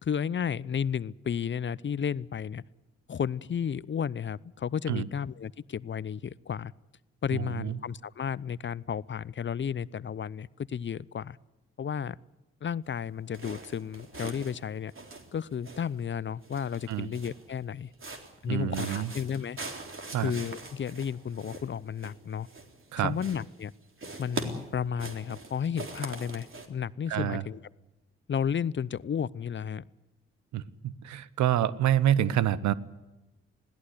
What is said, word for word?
คือเอาง่ายๆในหนึ่งปีเนี่ยนะที่เล่นไปเนี่ยคนที่อ้วนเนี่ยครับเขาก็จะมีกล้ามอืมเนื้อที่เก็บไว้เนี่ยเยอะกว่าปริมาณคอืมวามสามารถในการเผาผลาญแคลอรีในแต่ละวันเนี่ยก็จะเยอะกว่าเพราะว่าร่างกายมันจะดูดซึมแคลอรีไปใช้เนี่ยก็คือกล้ามเนื้อเนาะว่าเราจะกินได้เยอืมอะแค่ไหนอันอืนี้ผมขอถามนิดหนึ่งมได้ไหมคืออาเมื่อกี้ได้ยินคุณบอกว่าคุณออกมาหนักเนาะครับคำว่าหนักเนี่ยมันประมาณไหนครับพอให้เห็นภาพได้ไหมหนักนี่คือหมายถึงอา แบบเราเล่นจนจะอ้วกงี้เหรอครับ อืมก็ไม่ไม่ถึงขนาดนั้น